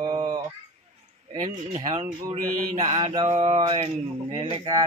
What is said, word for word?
en hang guri na do en neleka